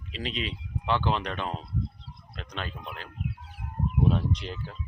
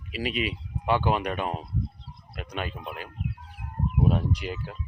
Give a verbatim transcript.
இன்றைக்கி பார்க்க வந்த இடம் பெத்தநாயக்கம்பாளையம். ஒரு அஞ்சு ஏக்கர்